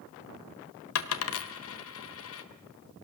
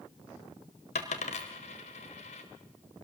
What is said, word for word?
(no speech)